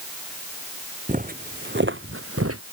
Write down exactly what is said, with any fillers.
(no speech)